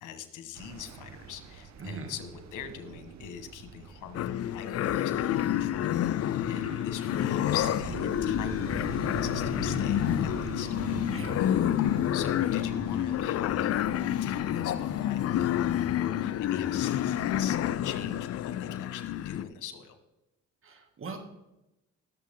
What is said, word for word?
as disease fighters. And so what they're doing is keeping harmful microbes under control. And this helps the entire immune system stay balanced. So did you want to know how to tell this fungi or maybe how seasons change what they can actually do in the soil? Well,